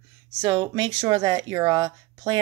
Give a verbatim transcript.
So make sure that your uh, plan